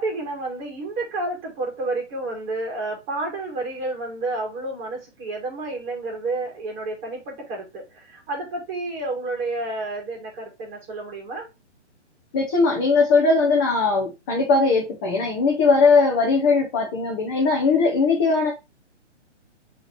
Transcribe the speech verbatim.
பார்த்தீங்கன்னா வந்து இந்த காலத்த பொறுத்த வரைக்கும் வந்து அ, பாடல் வரிகள் வந்து அவ்வளோ மனசுக்கு எதமா இல்லைங்கிறது என்னுடைய தனிப்பட்ட கருத்து. அத பத்தி உங்களுடைய இது என்ன கருத்து என்ன சொல்ல முடியுமா? நிச்சயமா. நீங்க சொல்றது வந்து நான் கண்டிப்பாக ஏத்துப்பேன். ஏன்னா இன்னைக்கு வர வரிகள் பார்த்தீங்க அப்டின்னா, ஏன்னா இன்று இன்னைக்கான